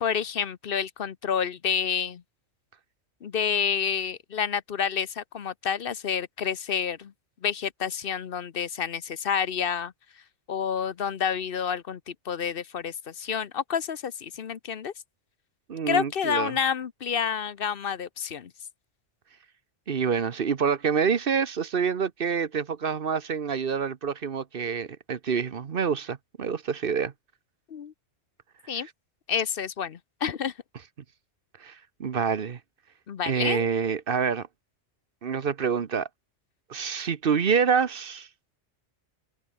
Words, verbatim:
por ejemplo, el control de, de la naturaleza como tal, hacer crecer vegetación donde sea necesaria o donde ha habido algún tipo de deforestación o cosas así, ¿sí me entiendes? Creo Mm, que da claro. una amplia gama de opciones. Y bueno, sí, y por lo que me dices, estoy viendo que te enfocas más en ayudar al prójimo que activismo. Me gusta, me gusta esa idea. Mm. Sí, eso es bueno. Vale. ¿Vale? Eh, a ver, otra pregunta. Si tuvieras